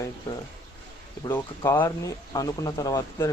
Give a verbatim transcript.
like ఇప్పుడు ఒక కార్ని అనుకున్న తర్వాత